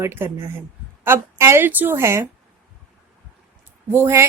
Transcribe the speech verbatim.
Convert करना है। अब L जो है वो है